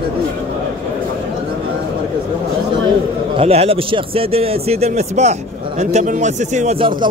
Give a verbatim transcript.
هلا هلا بالشيخ سيد سيد المسباح، انت من مؤسسين وزاره